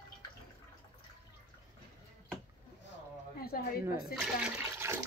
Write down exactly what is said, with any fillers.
Sen så har vi passet